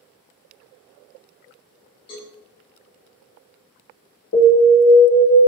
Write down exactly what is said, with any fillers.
(no speech)